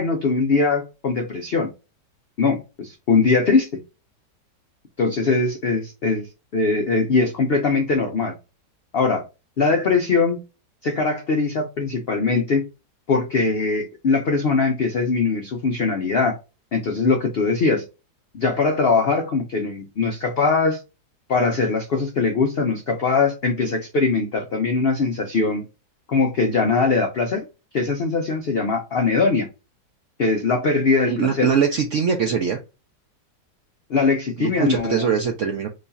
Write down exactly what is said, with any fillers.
no tuve un día con depresión. No, pues fue un día triste. Entonces, es, es, es, eh, eh, y es completamente normal. Ahora, la depresión se caracteriza principalmente porque la persona empieza a disminuir su funcionalidad. Entonces, lo que tú decías, ya para trabajar como que no, no es capaz, para hacer las cosas que le gustan no es capaz, empieza a experimentar también una sensación como que ya nada le da placer, que esa sensación se llama anedonia, que es la pérdida del ¿La, placer. la lexitimia qué sería? La lexitimia ¿Escuchaste no, sobre ese término?